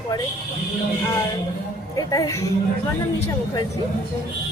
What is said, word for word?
পড়ে। আর এটাই, আমার নাম নিশা মুখার্জি।